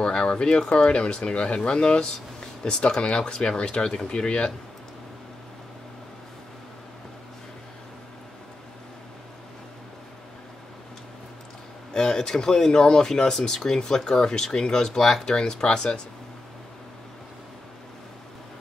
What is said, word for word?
for our video card, and we're just going to go ahead and run those. This is still coming up because we haven't restarted the computer yet. Uh, it's completely normal if you notice some screen flicker or if your screen goes black during this process.